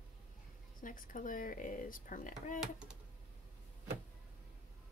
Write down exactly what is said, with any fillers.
This next color is Permanent Red.